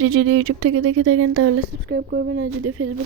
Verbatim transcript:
যদি ইউটিউব থেকে দেখে থাকেন তাহলে সাবস্ক্রাইব করবেন, আর যদি ফেসবুক